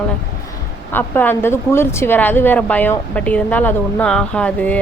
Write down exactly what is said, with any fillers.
அப்போ அந்த இது குளிர்ச்சி வேறு, அது வேறு பயம். பட் இருந்தாலும் அது ஒன்றும் ஆகாது